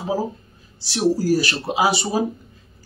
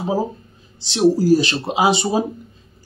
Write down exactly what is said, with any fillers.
aqbalo si uu u yeesho go'aan sugan